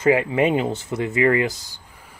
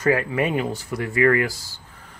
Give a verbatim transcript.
create manuals for the various